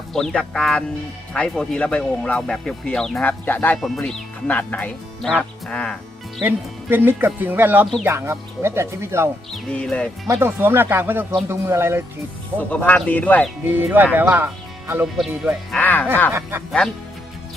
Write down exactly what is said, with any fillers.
ผลจากการใช้โฟทีและไบโอของเราแบบเพียวๆนะครับจะได้ผลผลิตขนาดไหนนะครับอ่าเป็นเป็นมิตรกับสิ่งแวดล้อมทุกอย่างครับแม้แต่ชีวิตเราดีเลยไม่ต้องสวมหน้ากากไม่ต้องสวมถุงมืออะไรเลยฉีดสุขภาพดีด้วยดีด้วยแปลว่าอารมณ์ก็ดีด้วยอ่างั้น